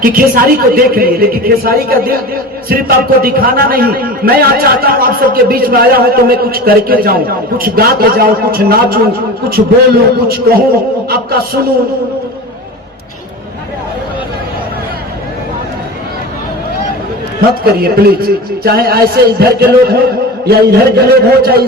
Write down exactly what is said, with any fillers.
कि खेसारी को देख लिए, लेकिन खेसारी का दिल सिर्फ आपको दिखाना नहीं। मैं आज चाहता हूँ आप सबके बीच में आया हूँ तो मैं कुछ करके जाऊं, कुछ गा के जाऊं, कुछ नाचूं, कुछ बोलूं, कुछ कहूं, आपका सुनूं। मत करिए प्लीज, चाहे ऐसे इधर के लोग हो या इधर के लोग हो, चाहे